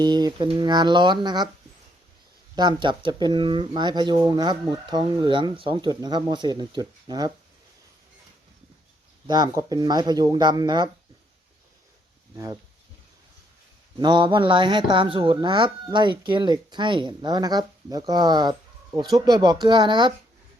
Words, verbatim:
นี่เป็นงานร้อนนะครับด้ามจับจะเป็นไม้พะยูงนะครับหมุดทองเหลืองสองจุดนะครับโมเสสหนึ่งจุดนะครับด้ามก็เป็นไม้พะยูงดำนะครับนะครับนอม่อนลายให้ตามสูตรนะครับไล่เกณฑ์เหล็กให้แล้วนะครับแล้วก็อบชุบด้วยบ่อเกลือนะครับ